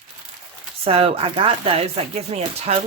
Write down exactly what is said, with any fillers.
So I got those. That gives me a total